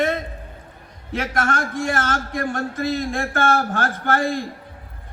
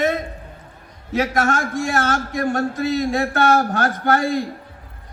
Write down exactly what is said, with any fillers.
ये कहा कि ये आपके मंत्री नेता भाजपाई